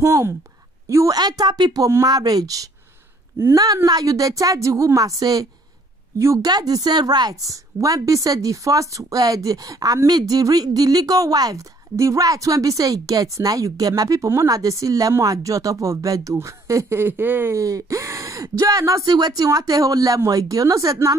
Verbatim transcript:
home, you enter people marriage. Now, now you dey tell the woman say you get the same rights when be say the first, uh, the I mean the the legal wife, the rights when be say it gets. Now you get my people. Mona they see lemon and Joe top of bed do. Joe not see what you want to hold lemon again. No said now.